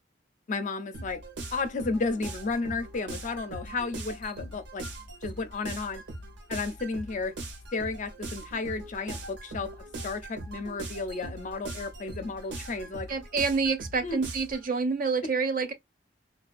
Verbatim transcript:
my mom is like, autism doesn't even run in our family, so I don't know how you would have it, but like just went on and on. And I'm sitting here staring at this entire giant bookshelf of Star Trek memorabilia and model airplanes and model trains. Like, and the expectancy to join the military. Like,